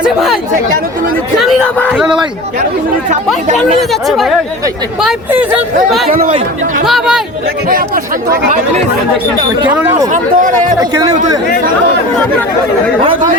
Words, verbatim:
ভাই কেন তুমি নিচ্ছ জানি না ভাই না ভাই কেন তুমি নিচ্ছ ভাই কেন নিয়ে যাচ্ছ ভাই ভাই প্লিজ হেল্প মি ভাই কেন ভাই না ভাই আপনারা শান্ত ভাই প্লিজ কেন নিব শান্ত কেন নিব তুই